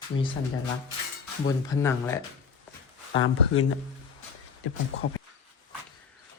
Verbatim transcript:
มีสัญลักษณ์บนผนังและตามพื้นเดี๋ยวผมขอไป